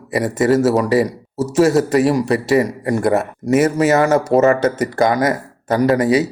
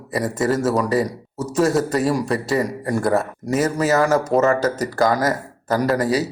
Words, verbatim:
என தெரிந்து கொண்டேன், உத்வேகத்தையும் பெற்றேன் என்கிறார். நேர்மையான போராட்டத்திற்கான தண்டனையை